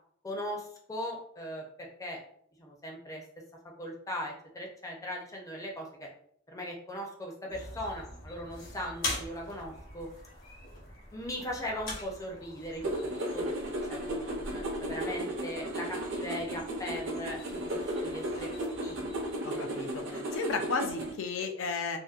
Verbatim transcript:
Conosco, uhm, perché diciamo sempre stessa facoltà, eccetera, eccetera, dicendo delle cose che per me che conosco questa persona, ma loro non sanno che io la conosco, mi faceva un po' sorridere il tutto, cioè con veramente la cattiveria per i gusti di essere cattivi. Ho capito. Sembra quasi che, ehm